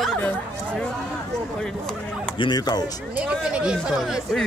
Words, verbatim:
Give me your thoughts.